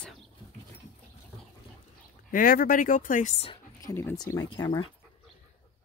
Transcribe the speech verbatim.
Everybody go place. Can't even see my camera.